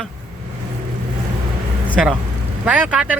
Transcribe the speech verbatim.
Sir, oh. Ryan, cutter